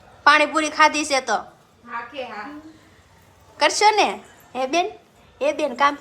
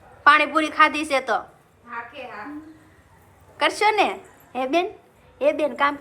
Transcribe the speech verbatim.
પાણીપુરી ખાધી છે તો કરશો ને હે બેન હે બેન કામ